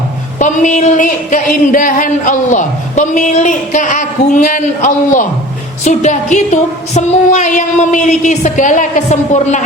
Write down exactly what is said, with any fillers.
pemilik keindahan Allah, pemilik keagungan Allah. Sudah gitu, semua yang memiliki segala kesempurnaan